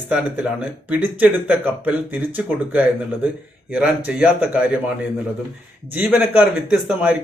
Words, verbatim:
അടിസ്ഥാനത്തിലാണ് പിടിച്ചെടുത്ത കപ്പൽ തിരിച്ചു കൊടുക്കുക എന്നുള്ളത് ഇറാൻ ചെയ്യാത്ത കാര്യമാണ് എന്നുള്ളതും ജീവനക്കാർ വ്യത്യസ്തമായിരിക്കും